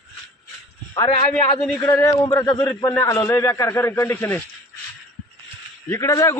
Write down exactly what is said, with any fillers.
अरे आम्ही अजून इकडे रे उंबराच्या जुरीत पण नाही आलो, लय बेकार कंडिशन आहे इकडे.